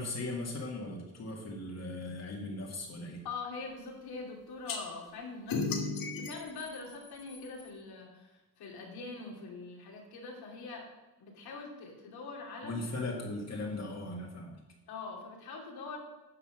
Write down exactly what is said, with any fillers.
نفسية مثلا ولا دكتورة في علم النفس ولا ايه؟ اه هي بالظبط هي دكتورة في علم النفس، بتعمل بقى دراسات تانية كده في في الأديان وفي الحاجات كده، فهي بتحاول تدور على والفلك والكلام ده. اه انا فاهمك. اه فبتحاول تدور